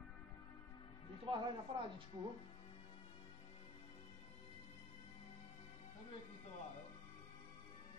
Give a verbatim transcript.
Itu masalahnya poradzičku. Nevím, jak mi to má, jo?